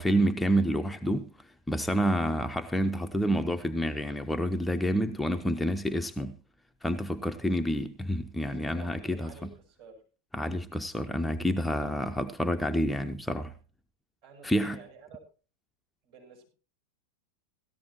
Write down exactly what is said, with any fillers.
فيلم كامل لوحده. بس انا حرفيا انت حطيت الموضوع في دماغي، يعني هو الراجل ده جامد وانا كنت ناسي اسمه، فانت فكرتني بيه. يعني انا اكيد علي هتفرج. الكسار. علي الكسار، انا اكيد ه- هتفرج عليه يعني بصراحة. في انا ح... يعني انا بالنسبه